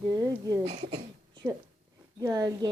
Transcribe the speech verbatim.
Good. Gölge